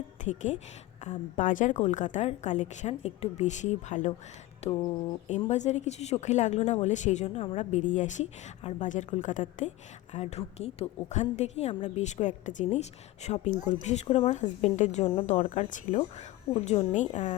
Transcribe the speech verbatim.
থেকে বাজার কলকাতার কালেকশান একটু বেশি ভালো। তো এম বাজারে কিছু চোখে লাগলো না বলে সেই জন্য আমরা বেরিয়ে আসি আর বাজার কলকাতাতে ঢুকি। তো ওখান থেকেই আমরা বেশ কয়েকটা জিনিস শপিং করি, বিশেষ করে আমার হাজব্যান্ডের জন্য দরকার ছিল, ওর জন্যেই